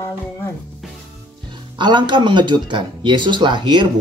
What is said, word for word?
Alangkah mengejutkan, Yesus lahir